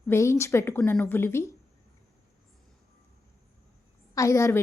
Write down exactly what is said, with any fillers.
వేయించి పెట్టుకున్న నువ్వులివి, ఐదారు